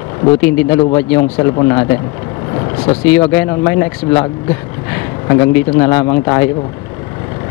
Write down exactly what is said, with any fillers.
Buti hindi nalubat yung cellphone natin. So see you again on my next vlog. Hanggang dito na lamang tayo.